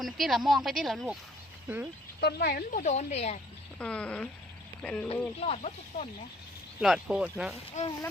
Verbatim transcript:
ที่เรามองไปที่เราลูกต้นไม้มันโบโดนเดียอืมมันมืดหลอดว่าทุกต้นนะหลอดโพดเนาะ